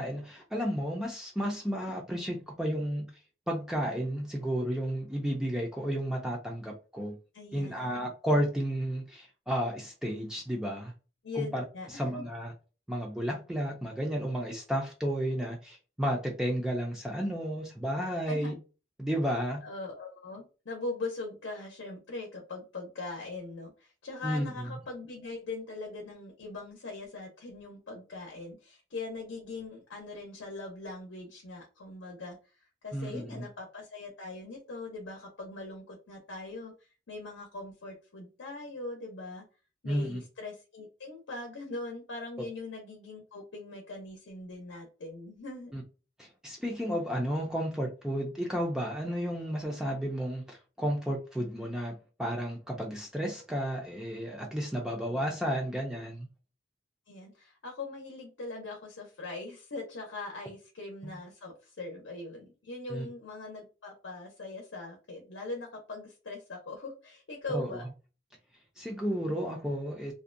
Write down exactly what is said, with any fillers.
Kain alam mo mas mas maa-appreciate ko pa yung pagkain siguro yung ibibigay ko o yung matatanggap ko in Ayan. a courting, ah, stage 'di ba? Yun Kumpara nga. sa mga mga bulaklak mga ganyan o mga stuffed toy na matetenga lang sa ano, sa bahay, 'di ba? Oo, nabubusog ka siyempre kapag pagkain 'no? Tsaka Mm. nakakapagbigay din talaga ng ibang saya sa'tin yung pagkain. Kaya nagiging ano rin siya love language nga kumbaga. Kasi yun nga Mm. napapasaya tayo nito 'di ba kapag malungkot nga tayo may mga comfort food tayo 'di ba? May Mm. stress eating pa gano'n, parang O yun yung nagiging coping mechanism din natin. Hmm. Speaking of ano comfort food, ikaw ba ano yung masasabi mong comfort food mo na parang kapag stress ka, eh, at least nababawasan ganyan? Ayan. Ako mahilig talaga ako sa fries at saka ice cream na soft serve, ayun. Yun yung Hmm. mga nagpapasaya sa'kin lalo na kapag stress ako. Ikaw ba? Oo. Siguro ako, eh